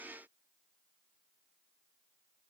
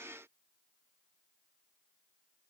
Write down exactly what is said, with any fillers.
(no speech)